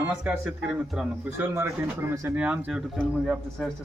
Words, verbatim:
नमस्कार शेतकरी मित्रांनो, कुशल मराठी इन्फॉर्मेशन या आमच्या युट्यूब चॅनलमध्ये आपले सहर्ष